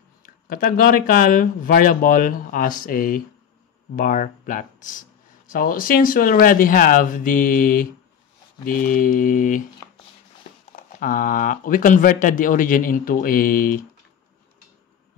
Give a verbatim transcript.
categorical variable as a bar plots. So since we already have the the uh, we converted the origin into a